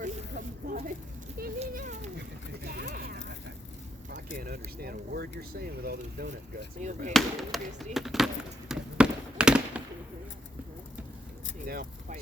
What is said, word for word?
I can't understand a word you're saying with all those donut guts. You okay, Christy? Now,